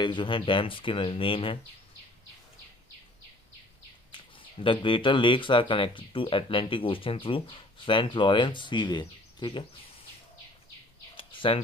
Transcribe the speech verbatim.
जो है डैम्स के नेम है। The greater lakes are connected to Atlantic ocean through Saint Lawrence सीवे, ठीक है। सेंट